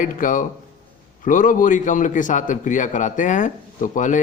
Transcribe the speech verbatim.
को फ्लोरोबोरिक अम्ल के साथ अब क्रिया कराते हैं तो पहले